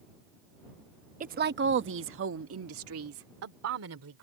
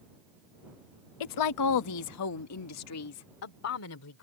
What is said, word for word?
It's like all these home industries, abominably